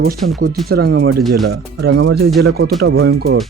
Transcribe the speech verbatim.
অবস্থান করতেছে রাঙ্গামাটি জেলা। রাঙ্গামাটি জেলা কতটা ভয়ঙ্কর